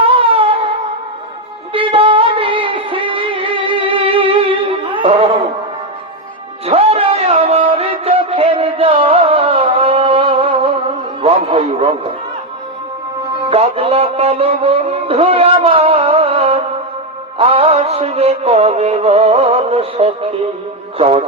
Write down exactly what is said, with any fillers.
ঝরে আমার চোখের জল কাজলা কালো বন্ধু আমার আসবে কবে বল সখী।